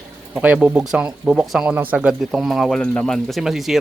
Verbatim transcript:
O kaya bubuksan, bubuksan ko ng sagad itong mga walang laman kasi masisira